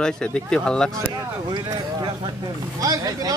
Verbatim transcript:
দেখতে ভালো লাগছে।